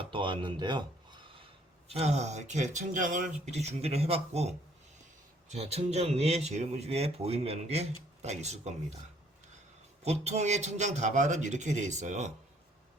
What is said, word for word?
갔다 왔는데요. 자, 이렇게 천장을 미리 준비를 해봤고, 자, 천장 위에 제일 위에 보이는 게 딱 있을 겁니다. 보통의 천장 다발은 이렇게 돼 있어요.